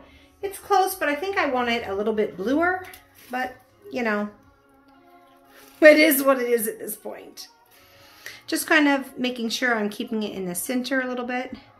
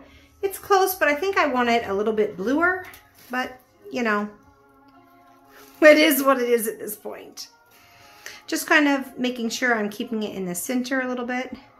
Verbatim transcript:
It's close, but I think I want it a little bit bluer, but you know, it is what it is at this point. Just kind of making sure I'm keeping it in the center a little bit